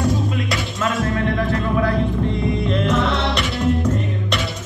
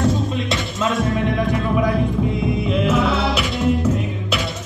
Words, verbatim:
Truthfully, modest name and then I take over what I used to be. Yeah.